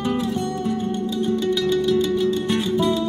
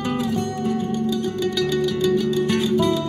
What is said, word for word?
(no speech)